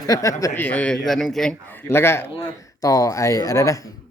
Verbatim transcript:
ใส่น้ำแข็งแล้วก็ต่อไอ้อะไรนะ